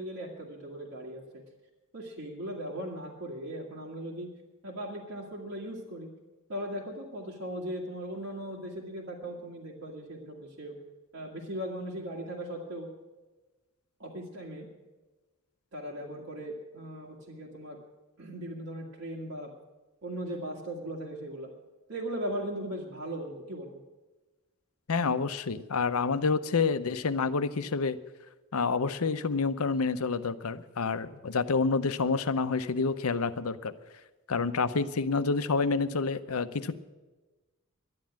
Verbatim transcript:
গেলে একটা দুইটা করে গাড়ি আছে, তো সেইগুলো ব্যবহার না করে এখন আমরা যদি পাবলিক ট্রান্সপোর্টগুলো ইউজ করি তাহলে দেখো তো কত সহজে তোমার অন্যান্য দেশের দিকে তাকাও, তুমি দেখবা যে সেসব দেশেও বেশিরভাগ মানুষই গাড়ি থাকা সত্ত্বেও অফিস টাইমে তারা ব্যবহার করে হচ্ছে গিয়ে তোমার বিভিন্ন ধরনের ট্রেন বা অন্য যে বাস টাসগুলো থাকে সেগুলো। তো এগুলো ব্যবহার কিন্তু বেশ ভালো, কি বলো? হ্যাঁ, অবশ্যই। আর আমাদের হচ্ছে দেশের নাগরিক হিসেবে আহ, অবশ্যই এইসব নিয়ম কানুন মেনে চলা দরকার, আর যাতে অন্যদের সমস্যা না হয় সেদিকেও খেয়াল রাখা দরকার। কারণ ট্রাফিক সিগন্যাল যদি সবাই মেনে চলে, আহ, কিছু